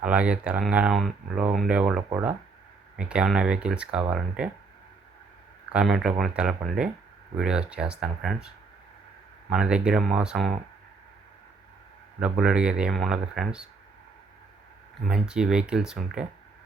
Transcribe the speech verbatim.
అలాగే తెలంగాణలో ఉండేవాళ్ళు కూడా మీకు ఏమైనా వెహికల్స్ కావాలంటే కామెంట్ రూపంలో తెలపండి, వీడియోస్ చేస్తాను ఫ్రెండ్స్. మన దగ్గర మోసం డబ్బులు అడిగేది ఏమి ఉండదు ఫ్రెండ్స్. మంచి వెహికల్స్ ఉంటే